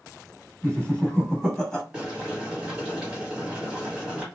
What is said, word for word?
(no speech)